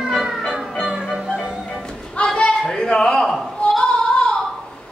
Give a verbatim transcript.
아들. 제인아. 어.